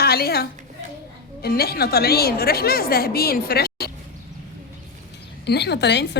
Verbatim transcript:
عليها ان احنا طالعين رحله، ذاهبين في رحله، ان احنا طالعين في